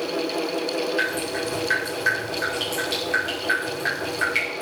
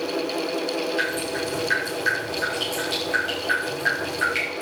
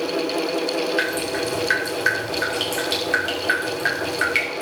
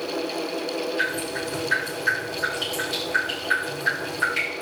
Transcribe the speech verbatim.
(no speech)